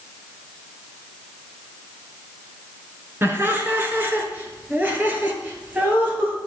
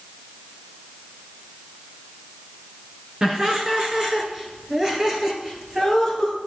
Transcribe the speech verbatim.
(no speech)